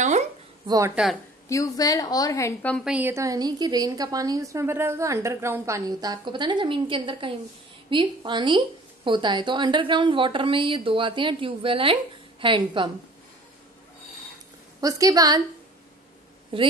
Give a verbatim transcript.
Ground water. Tubewell और handpump में ये तो है नहीं कि रेन का पानी उसमें भर रहा है, तो अंडरग्राउंड पानी होता है। आपको पता है ना, जमीन के अंदर कहीं भी पानी होता है। तो अंडरग्राउंड वाटर में ये दो आते हैं, ट्यूबवेल एंड हैंडपंप। उसके बाद